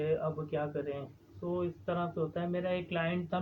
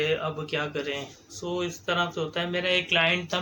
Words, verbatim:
अब क्या करें। सो इस तरह से होता है। मेरा एक क्लाइंट था,